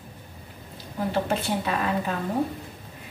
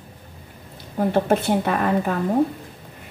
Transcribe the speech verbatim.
untuk percintaan kamu.